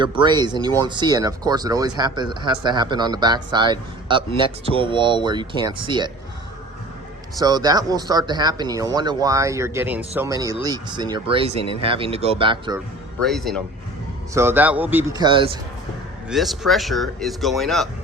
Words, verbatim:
your braze and you won't see it. And of course, it always happens has to happen on the backside, up next to a wall where you can't see it. So that will start to happen. You'll wonder why you're getting so many leaks in your brazing and having to go back to brazing them. So that will be because this pressure is going up.